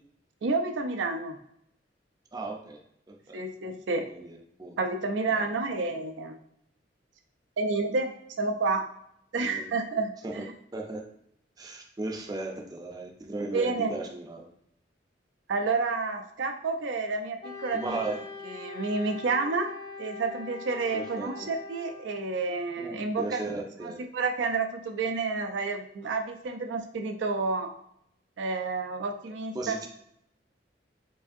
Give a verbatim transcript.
Io abito a Milano. Ah, ok, Sì, perfetto. sì, sì. Quindi appunto, Abito a eh, Milano e, e niente, sono qua. mm. Perfetto, dai, ti trovi bene, ti Bene, piace Milano. allora scappo che la mia piccola Vai, mi, mi- mi chiama. È stato un piacere perfetto. conoscerti e, e in bocca al Piacere lupo. a Sono te. sicura che andrà tutto bene. eh, Abbi sempre uno spirito eh, ottimista. Positivo.